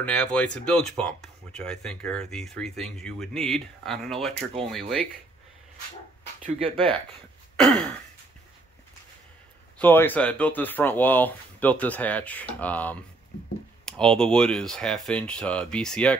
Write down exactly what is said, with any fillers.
nav lights, and bilge pump, which I think are the three things you would need on an electric-only lake to get back. So like I said, I built this front wall, built this hatch. Um, all the wood is half inch uh, B C X.